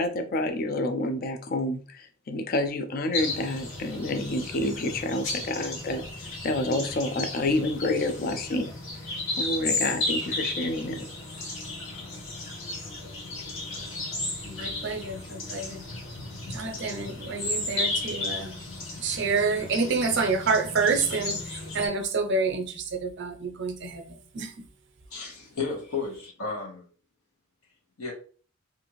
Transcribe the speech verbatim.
That brought your little one back home, and because you honored that and that you gave your child to God, that that was also an even greater blessing. Glory to God. Thank you for sharing that. My pleasure. My pleasure. Jonathan, were you there to uh, share anything that's on your heart first? And, and I'm still very interested about you going to heaven. Yeah, of course. Um, yeah.